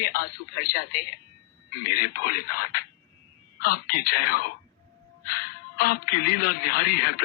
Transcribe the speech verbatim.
आंसू भर जाते हैं। मेरे भोलेनाथ, आपकी जय हो। आपकी लीला न्यारी है।